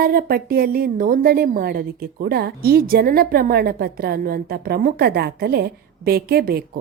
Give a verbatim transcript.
ಪಟ್ಟಿಯಲ್ಲಿ ನೋಂದಣಿ ಮಾಡೋದಕ್ಕೆ ಕೂಡ ಈ ಜನನ ಪ್ರಮಾಣ ಪತ್ರ ಅನ್ನುವಂತ ಪ್ರಮುಖ ದಾಖಲೆ ಬೇಕೇ ಬೇಕು.